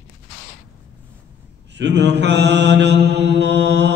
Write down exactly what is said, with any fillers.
سبحان الله.